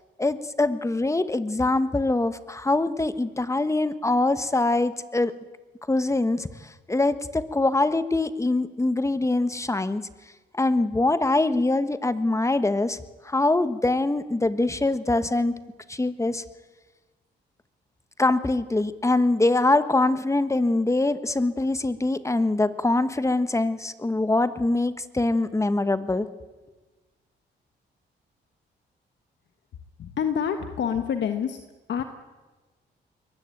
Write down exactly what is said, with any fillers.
It's a great example of how the Italian or sides uh, cuisines lets the quality in ingredients shines. And what I really admired is how then the dishes doesn't cheese completely, and they are confident in their simplicity, and the confidence is what makes them memorable. And that confidence, I